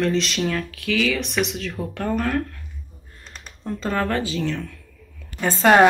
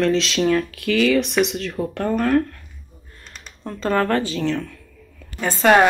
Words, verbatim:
Meu lixinho aqui, o cesto de roupa lá. Pronto, lavadinha. Essa